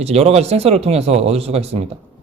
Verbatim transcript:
이제 여러 가지 센서를 통해서 얻을 수가 있습니다.